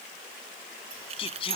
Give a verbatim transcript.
Get Joe.